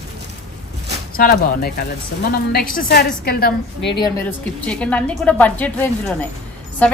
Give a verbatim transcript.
చాలా బాగున్నాయి కలర్స్. మనం నెక్స్ట్ శారీస్కి వెళ్దాం. వీడియో మీరు స్కిప్ చేయకండి. అన్ని కూడా బడ్జెట్ రేంజ్ లోనే.